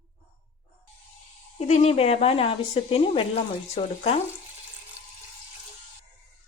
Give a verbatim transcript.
ഇതിനി വേവാൻ ആവശ്യത്തിന് വെള്ളം ഒഴിച്ചു കൊടുക്കാം.